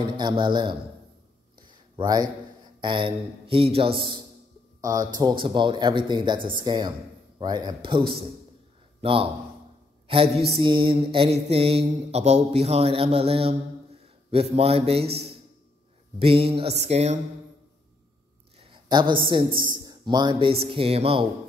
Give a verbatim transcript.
M L M, right? And he just uh, talks about everything that's a scam, right? And posts it. Now, have you seen anything about behind M L M with Mindbase being a scam? Ever since Mindbase came out,